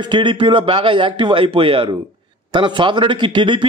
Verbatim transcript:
టీడీపీలో బాగా యాక్టివ్ అయిపోయారు. తన సోదరుడికి టీడీపీ